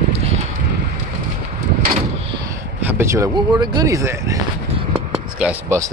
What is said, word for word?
I bet you're like, well, where are the goodies at? This guy's busted.